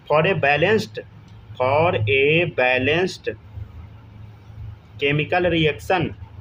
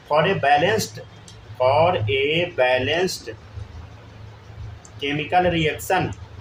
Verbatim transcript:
for a balanced for a balanced chemical reaction